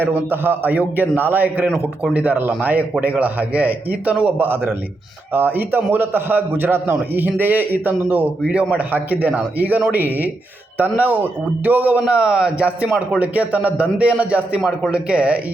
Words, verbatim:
ಇರುವಂತಹ ಅಯೋಗ್ಯ ನಾಲಾಯಕರೇನು ಹುಟ್ಕೊಂಡಿದ್ದಾರಲ್ಲ, ನಾಯಕೊಡೆಗಳ ಹಾಗೆ ಈತನೂ ಒಬ್ಬ ಅದರಲ್ಲಿ. ಈತ ಮೂಲತಃ ಗುಜರಾತ್ನವನು. ಈ ಹಿಂದೆಯೇ ಈತನೊಂದು ವಿಡಿಯೋ ಮಾಡಿ ಹಾಕಿದ್ದೆ ನಾನು. ಈಗ ನೋಡಿ, ತನ್ನ ಉದ್ಯೋಗವನ್ನು ಜಾಸ್ತಿ ಮಾಡಿಕೊಳ್ಳಿಕ್ಕೆ, ತನ್ನ ದಂಧೆಯನ್ನು ಜಾಸ್ತಿ ಮಾಡಿಕೊಳ್ಳಿಕ್ಕೆ